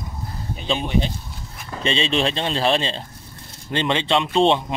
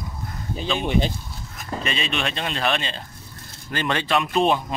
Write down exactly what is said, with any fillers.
Chơi dây đuôi hết, chơi dây đuôi hết, jangan disalah ya. Ini balik jam tua.